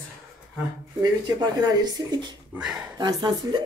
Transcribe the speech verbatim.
Mevlüt yaparken her yeri sildik. Ben sen sildin mi?